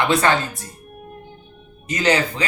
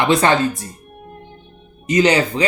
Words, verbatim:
Après ça, il dit, il est vrai